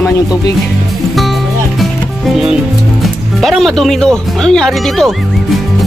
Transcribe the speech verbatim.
naman yung tubig. Yun. Parang madumi to. Ano nangyari dito?